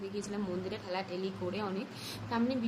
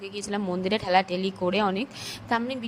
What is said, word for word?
গিয়েছিলাম মন্দিরে ঠেলাঠেলি করে অনেক, তার মানে